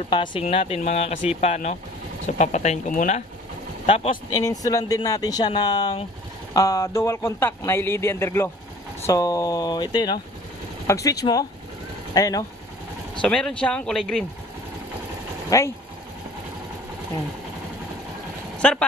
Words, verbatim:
Passing natin mga kasipa, no? So papatayin ko muna. Tapos ininstalan din natin siya ng uh, dual contact na L E D underglow. So ito yun, no? Pag switch mo, ayun, no? So meron siyang kulay green. Okay? Hmm. Sir,